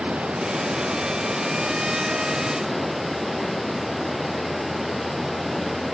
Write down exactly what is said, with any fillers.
(no speech)